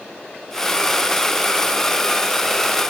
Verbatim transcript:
(no speech)